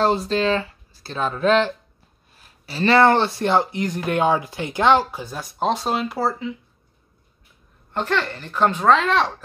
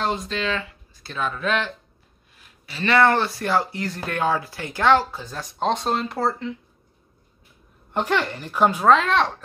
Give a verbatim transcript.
tiles there. Let's get out of that. And now let's see how easy they are to take out, because that's also important. Okay, and it comes right out.